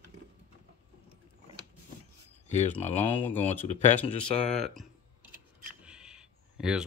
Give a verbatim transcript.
Here's my long one going to the passenger side. Here's